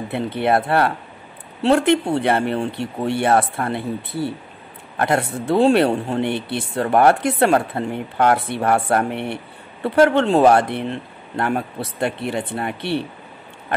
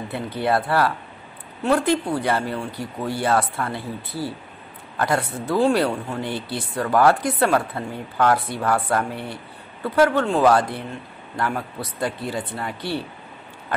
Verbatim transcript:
अध्ययन किया था। मूर्ति पूजा में उनकी कोई आस्था नहीं थी। अठारह सौ दो में उन्होंने ईश्वरवाद के समर्थन में फारसी भाषा में तुफरुल मुवादिन नामक पुस्तक की रचना की।